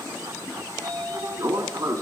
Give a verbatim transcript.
Doors closing.